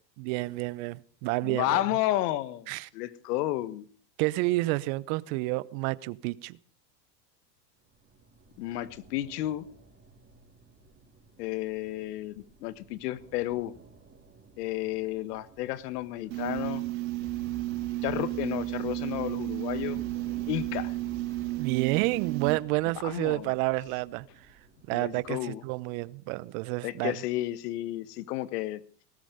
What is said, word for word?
Bien, bien, bien. Va bien, va bien. Vamos, let's go. ¿Qué civilización construyó Machu Picchu? Machu Picchu, eh, Machu Picchu es Perú. Eh, los aztecas son los mexicanos. Charru, eh, no, charrúas son los, los uruguayos. Inca. Bien, buen, buen asocio de Vamos, palabras, la verdad. La let's verdad que sí go. estuvo muy bien. Bueno, entonces, Es que dale. sí, sí, sí, como que